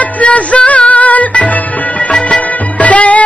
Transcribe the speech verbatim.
نزول